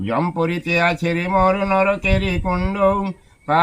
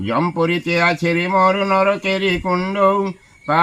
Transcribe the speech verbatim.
যম পরিতে আছে রে মর নরকেরি কুণ্ড।